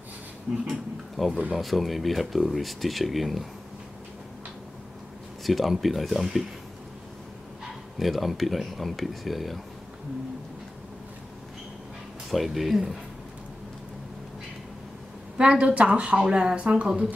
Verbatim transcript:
All broke down, so maybe have to restitch again. See the armpit, I see armpit. Near the armpit, right? Armpit is here, yeah. Five days. 不然都长好了，伤口都。